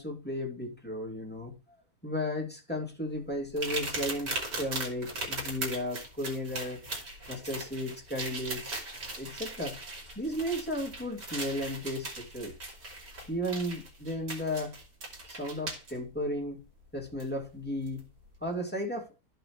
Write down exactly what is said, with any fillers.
also play a big role, you know. When it comes to the spices, it's like in turmeric, jeera, coriander, mustard seeds, curry leaves, et cetera. These makes our food smell and taste special. Even then, the sound of tempering, the smell of ghee, or the sight of